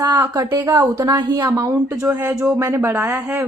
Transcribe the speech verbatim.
कटेगा उतना ही अमाउंट जो है जो मैंने बढ़ाया है